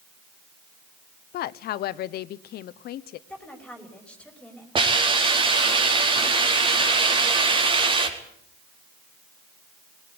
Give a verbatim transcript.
But, however, they became acquainted. Stepan Arkadyevich took in...